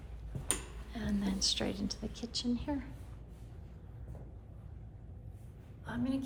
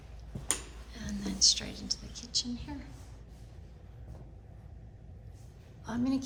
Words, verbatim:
And then straight into the kitchen here. I'm gonna